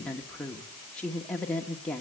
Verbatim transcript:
and approve. She had evidently guessed